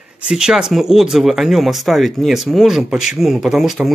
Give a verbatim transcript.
Сейчас мы отзывы о нем оставить не сможем. Почему? Ну, потому что мы